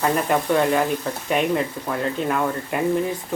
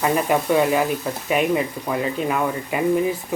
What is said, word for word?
பண்ண தப்பு இல்லையாது இப்போ டைம் எடுத்துக்குவோம். இல்லாட்டி நான் ஒரு டென் மினிட்ஸ்க்கு